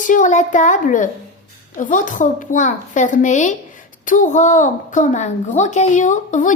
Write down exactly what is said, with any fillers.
sur la table, votre poing fermé, tout rond comme un gros caillou, vous